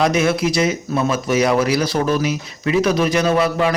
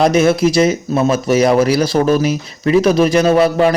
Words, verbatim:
देह की जय ममत्व यावरील सोडोनी पीडित दुर्जन वाघबाण